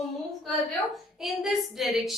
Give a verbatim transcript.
Move कर रहे हो इन दिस डायरेक्शन।